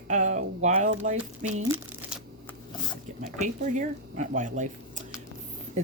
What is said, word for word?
uh, wildlife theme. Get my paper here. Not wildlife.